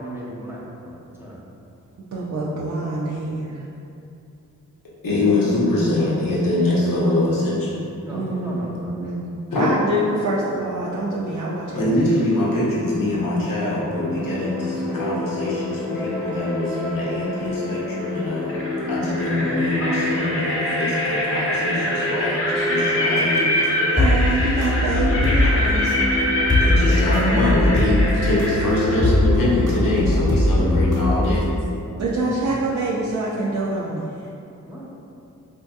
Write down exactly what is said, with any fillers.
But what blonde hair? He went Super Saiyan. He had the next level of ascension. Dude, first of all, don't do me. I watch it. It used to be my picture with me and my child, but we got into some conversations with people that was on the atheist spectrum, and um, I took it where me and my son had a face-to-face conversation, so I just was trying to Oh, he got baby. He crazy. He just turned one. He gave took his first steps independent today, so we celebrating all day. But Josh, have a baby so I can do it on it.